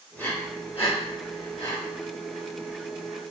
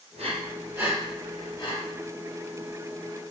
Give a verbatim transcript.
(no speech)